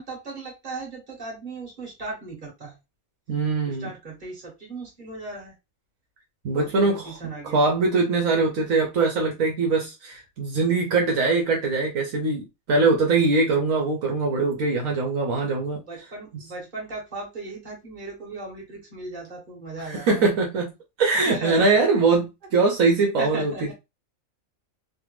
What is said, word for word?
तब तक लगता है जब तक आदमी उसको स्टार्ट नहीं करता है। स्टार्ट करते ही सब चीज मुश्किल हो जा रहा है। बचपन में ख्वाब भी तो इतने सारे होते थे, अब तो ऐसा लगता है कि बस जिंदगी कट जाए कट जाए कैसे भी। पहले होता था कि ये करूंगा वो करूंगा, बड़े होके यहाँ जाऊंगा वहां जाऊंगा। बचपन बचपन का ख्वाब तो यही था कि मेरे को भी ऑमनिट्रिक्स मिल जाता तो मजा आ जाता है ना यार, बहुत क्या सही से पावर होती।